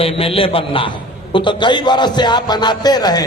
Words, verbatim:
MLA बनना है। वो तो कई बरस से आप बनाते रहे।